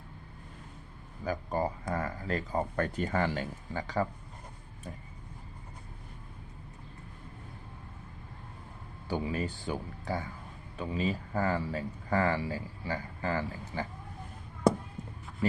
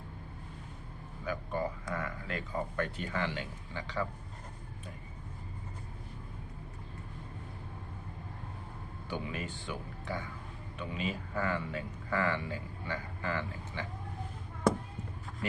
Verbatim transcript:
แล้วก็ห้าเลขออกไปที่ห้าหนึ่งนะครับตรงนี้ศูนย์เก้าตรงนี้ห้าหนึ่งห้าหนึ่งนะห้าหนึ่งนะ